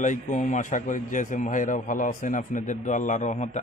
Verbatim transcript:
আসসালামু আলাইকুম, আশা করি যে ভাইরা ভালো আছেন। আপনাদের আল্লাহর রহমতে